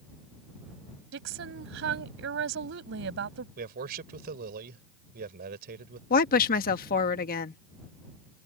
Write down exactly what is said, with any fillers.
Dixon hung irresolutely about the... We have worshipped with the lily. We have meditated with... Why push myself forward again?